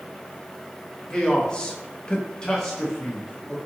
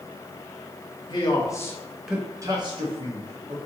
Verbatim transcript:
chaos, catastrophe, or